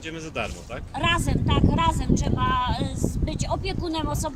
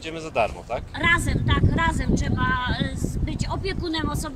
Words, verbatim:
Idziemy za darmo, tak? Razem, tak, razem trzeba być opiekunem osoby.